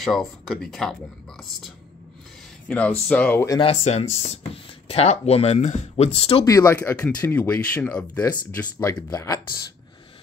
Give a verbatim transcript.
shelf could be Catwoman bust. You know, so in essence, Catwoman would still be like a continuation of this, just like that.